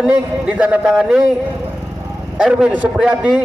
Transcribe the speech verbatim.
Ditandatangani Erwin Supriyadi